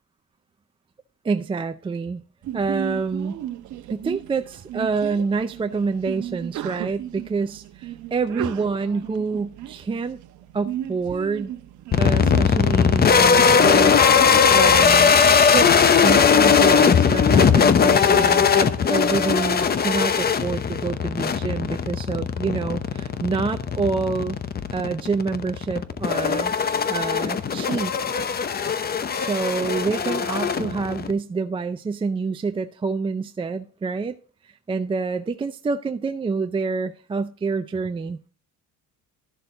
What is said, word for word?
Exactly. Um, I think that's uh, nice recommendations, right? Because everyone who can't afford, uh, especially those um, teenagers or people who really cannot afford to go to the gym because of, you know, not all uh, gym membership are uh, cheap, so they can opt to have these devices and use it at home instead, right? And uh, they can still continue their healthcare journey.